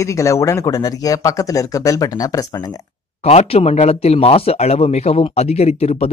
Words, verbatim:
செய்திகளை உடனுக்குடன் அறிய பக்கத்தில் இருக்க பெல் பட்டனை பிரஸ் பண்ணுங்க. காற்று மண்டலத்தில் மாசு அளவு மிகவும் அதிகரித்திருப்பது